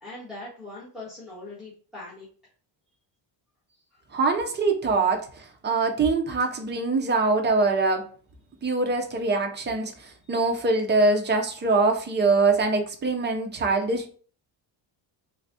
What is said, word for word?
and that one person already panicked. Honestly thought, uh, theme parks brings out our uh, purest reactions, no filters, just raw fears and experiment childish